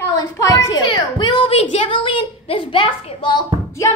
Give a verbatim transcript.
Challenge part, part two. two. We will be dribbling this basketball